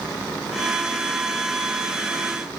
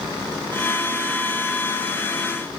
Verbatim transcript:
(no speech)